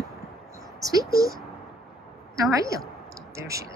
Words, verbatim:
Sweetie, how are you? There she is.